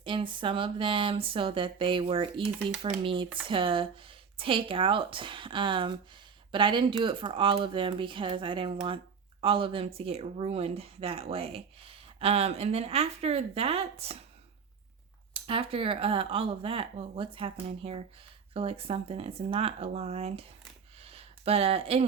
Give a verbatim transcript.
in some of them so that they were easy for me to take out. Um, but I didn't do it for all of them because I didn't want all of them to get ruined that way. Um, and then after that, after uh, all of that, well, what's happening here? I feel like something is not aligned. But uh, anyway.